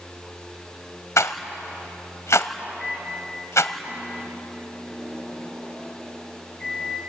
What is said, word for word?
(no speech)